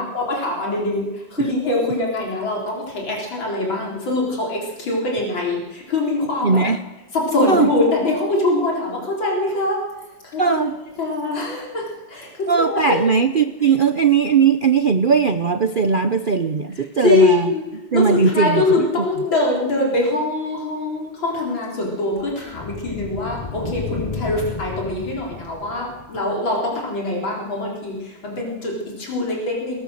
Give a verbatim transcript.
เรามาถามมาดีๆคือดีเทลคือยังไงนะเราต้อง take action อะไรบ้างสรุปเขา execute กันยังไงคือมีความแบบสับสนอยู่แต่ในห้องประชุมเราถามว่าเข้าใจไหมคะเออเออแปลกไหมจริงๆเอออันนี้อันนี้อันนี้เห็นด้วยอย่างร้อยเปอร์เซ็นต์ล้านเปอร์เซ็นต์เลยเนี่ยเจอมาแล้วสุดท้ายก็คือต้องเดินเดินไปห้องห้องห้องทำงานส่วนตัวเพื่อถามอีกทีนึงว่าโอเคคุณ clarify ตรงนี้ให้หน่อยนะว่าเราเราต้องทำยังไงบ้างเพราะบางทีมันเป็นจุด issue เล็กๆ